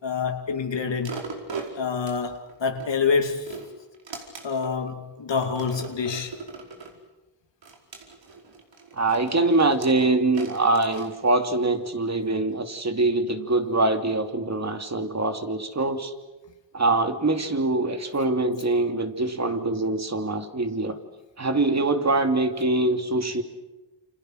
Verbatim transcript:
uh, ingredient uh, that elevates um, the whole dish. I can imagine I'm fortunate to live in a city with a good variety of international grocery stores. Uh, it makes you experimenting with different cuisines so much easier. Have you ever tried making sushi?